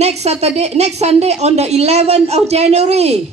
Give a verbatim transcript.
next Saturday, next Sunday on the eleventh of January.